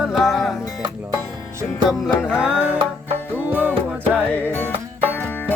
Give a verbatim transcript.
มีแบ่งร้อยฉันกำลังหาตัวหัวใจ